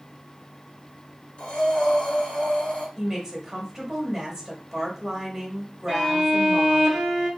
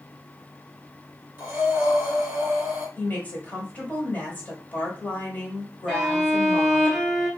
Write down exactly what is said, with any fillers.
He makes a comfortable nest of bark lining, grass, and moss.